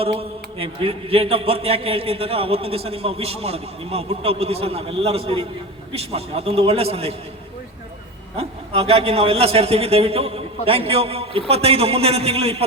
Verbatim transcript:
Date of birth ಯಾಕೆ ಹೇಳ್ತಿದ್ದಾರೆ, ಅವತ್ತಿನ ದಿವಸ ನಿಮ್ಮ ವಿಶ್ ಮಾಡೋದಕ್ಕೆ, ನಿಮ್ಮ ಹುಟ್ಟುಹಬ್ಬದ ದಿವಸ ನಾವೆಲ್ಲರೂ ಸೇರಿ ವಿಶ್ ಮಾಡ್ತೀವಿ. ಅದೊಂದು ಒಳ್ಳೆ ಸಂದೇಶ. ಹಾಗಾಗಿ ನಾವೆಲ್ಲ ಸೇರ್ತೀವಿ. ದಯವಿಟ್ಟು ಥ್ಯಾಂಕ್ ಯು. ಇಪ್ಪತ್ತೈದು ಮುಂದಿನ ತಿಂಗಳು ಇಪ್ಪತ್ತು